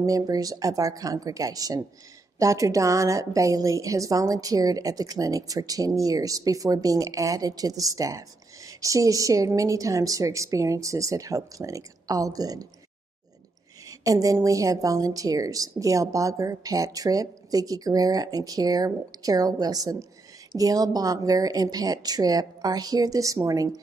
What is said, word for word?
members of our congregation. Doctor Donna Bailey has volunteered at the clinic for ten years before being added to the staff. She has shared many times her experiences at Hope Clinic. All good. And then we have volunteers, Gail Bogger, Pat Tripp, Vicki Guerrera, and Carol Wilson. Gail Bogger and Pat Tripp are here this morning